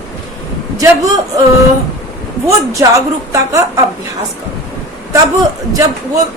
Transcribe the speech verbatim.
जब वो जागरूकता का अभ्यास करो, तब जब वो